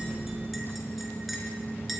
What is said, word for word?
(no speech)